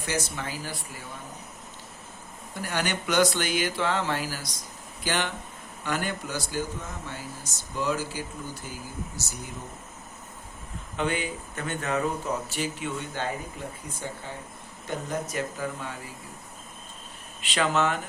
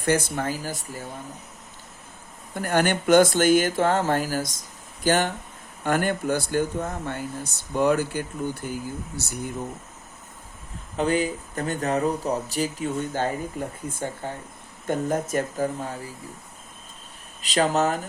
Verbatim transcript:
S minus લેવાનો અને આને પ્લસ લઈએ તો આ માઇનસ, ક્યાં આને પ્લસ લે તો આ માઇનસ, બળ કેટલું થઈ ગયું ઝીરો. હવે તમે ધારો તો ઓબ્જેક્ટિવ હોય ડાયરેક્ટ લખી શકાય, પહેલા ચેપ્ટરમાં આવી ગયું. સમાન